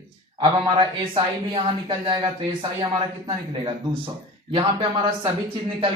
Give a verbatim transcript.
अब हमारा S I भी यहाँ निकल जाएगा, तो एस आई हमारा कितना निकलेगा दो सौ। यहाँ पे हमारा सभी चीज निकल